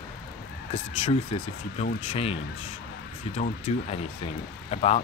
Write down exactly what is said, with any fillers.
Because the truth is, if you don't change, if you don't do anything about